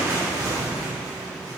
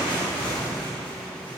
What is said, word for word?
(no speech)